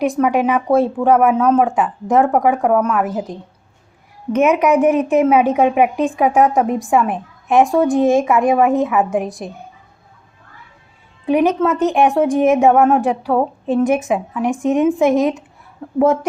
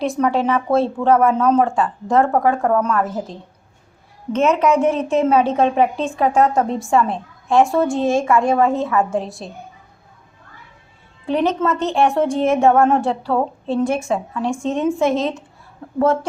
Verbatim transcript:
Practice માટેના કોઈ પુરાવા ન મળતા ધરપકડ કરવામાં આવી હતી। ગેરકાયદે રીતે મેડિકલ પ્રેક્ટિસ કરતા તબીબ સામે એસઓજીએ કાર્યવાહી હાથ ધરી છે। ક્લિનિકમાંથી એસઓજીએ દવાનો જથ્થો, ઇન્જેક્શન અને સિરિંજ સહિત બોતેર